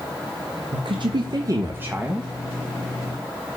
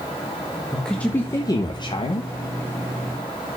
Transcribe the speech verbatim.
What could you be thinking of, child?